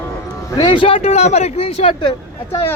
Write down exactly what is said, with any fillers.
Screenshot ഇടാൻ പറയും, screenshot. അച്ഛാ